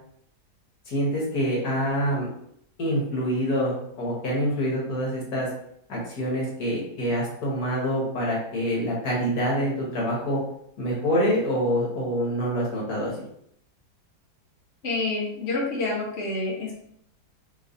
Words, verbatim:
¿Sientes que ha influido o que han influido todas estas acciones que que has tomado para que la calidad en tu trabajo mejore o o no lo has notado así? Eh, yo creo que ya lo que es